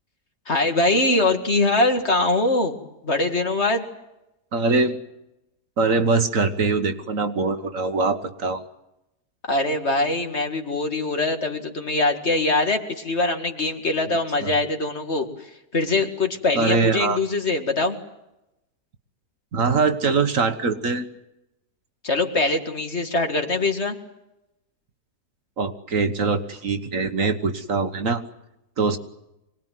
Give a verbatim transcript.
हाय भाई, और की हाल कहाँ हो? बड़े दिनों बाद। अरे अरे बस घर पे ही हूँ। देखो ना, बोर हो रहा हूँ। आप बताओ। अरे भाई, मैं भी बोर ही हो रहा था, तभी तो तुम्हें याद किया। याद है पिछली बार हमने गेम खेला था और मजे अच्छा। आए थे दोनों को। फिर से कुछ पहेलियां अरे पूछे एक हाँ। दूसरे से, बताओ। हाँ हाँ, चलो स्टार्ट करते हैं। चलो पहले तुम ही से स्टार्ट करते हैं फिर इस बार। ओके चलो ठीक है, मैं पूछता हूँ, है ना। तो